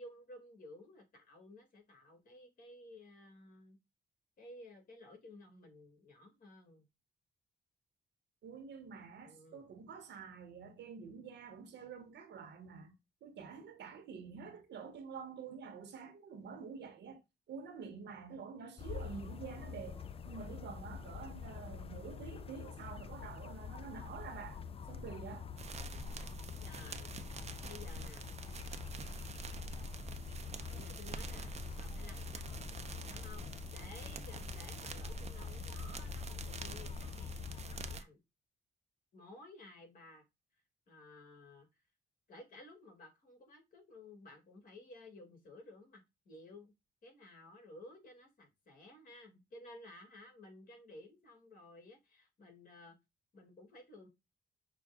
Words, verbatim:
dung rung dưỡng là tạo nó sẽ tạo cái cái cái cái lỗ chân lông mình nhỏ hơn. Ủa nhưng mà ừ. tôi cũng có xài kem dưỡng da cũng serum các loại mà tôi chả thấy nó cải thiện hết cái lỗ chân lông tôi nha. Buổi sáng nó mới ngủ dậy á, ui nó mịn màng cái lỗ nhỏ xíu rồi dưỡng da nó đều, nhưng mà chỉ còn nó cỡ uh, nửa tiếng tiếng sau rồi bắt đầu nó, nó nở ra bạn. Sao kỳ á. Bây giờ nè, bây giờ tôi nói là bạn phải làm sạch, đúng không? Để để cái lỗ chân lông nó nhỏ, nó không tự nhiên. Mỗi ngày bà à, kể cả lúc mà bà không có make up luôn, bạn cũng phải dùng sữa rửa mặt dịu, cái nào rửa cho nó sạch sẽ ha. Cho nên là hả, mình trang điểm xong rồi á, mình mình cũng phải thường